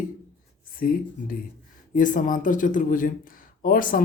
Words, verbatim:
C D. ये समांतर चतुर्भुज है। और